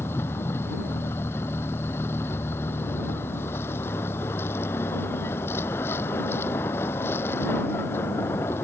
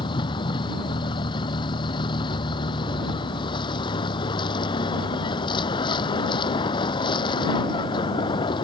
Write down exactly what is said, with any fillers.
(no speech)